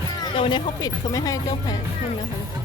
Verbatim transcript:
แต่วันนี้เขาปิดเขาไม่ให้เจ้าแพะขึ้นนะคะ